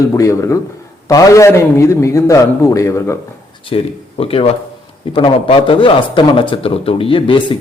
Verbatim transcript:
உடையவர்கள், தாயாரின் மீது மிகுந்த அன்பு உடையவர்கள். சரி, ஓகேவா? இப்ப நம்ம பார்த்தது அஸ்தம நட்சத்திரத்துடைய பேசிக்